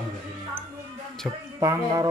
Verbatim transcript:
Jepang karo